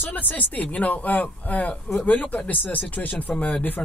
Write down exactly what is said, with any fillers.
So let's say, Steve, you know, uh, uh, we look at this uh, situation from a different